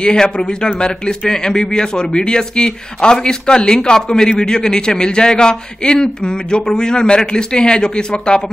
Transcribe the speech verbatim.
ये है provisional merit list MBBS और बीडीएस की। अब इसका लिंक आपको मेरी वीडियो के नीचे मिल जाएगा। इन जो प्रोविजनल मेरिट लिस्टें हैं जो कि इस वक्त आप